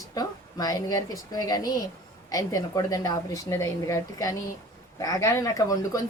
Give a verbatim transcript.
ఇష్టం, మా ఆయన గారికి ఇష్టమే, కానీ ఆయన తినకూడదండి, ఆపరేషన్ అది అయింది కాబట్టి. కానీ రాగానే నాకు వండుకొని